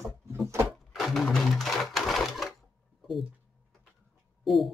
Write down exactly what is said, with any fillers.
O. O.